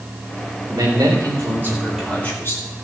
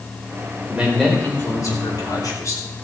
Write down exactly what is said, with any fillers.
The magnetic influence of her touch was